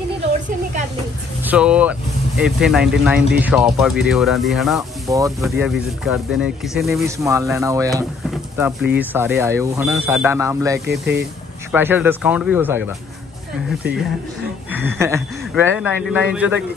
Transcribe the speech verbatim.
Road से निकाल सो इत्थे नाइनटी नाइन दी शॉप आ वीरे होरां दी है ना, बहुत वधिया विजिट करते हैं। किसी ने भी समान लेना होया तो प्लीज़ सारे आयो है ना, साडा नाम लैके इत्थे स्पैशल डिस्काउंट भी हो सकता ठीक है। वैसे नाइनटी नाइन च